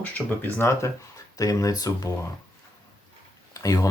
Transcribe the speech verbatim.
щоб пізнати таємницю Бога, Його